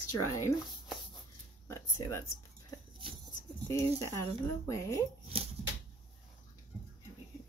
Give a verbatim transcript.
Strain. Let's see, let's put, let's put these out of the way. And we can